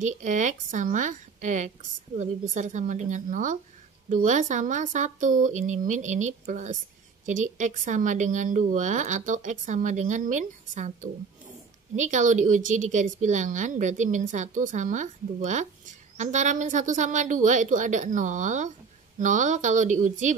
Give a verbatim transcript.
Di X sama X lebih besar sama dengan nol, dua sama satu, ini min ini plus. Jadi X sama dengan dua atau X sama dengan min satu. Ini kalau diuji di garis bilangan berarti min satu sama dua. Antara min satu sama dua itu ada nol. nol kalau diuji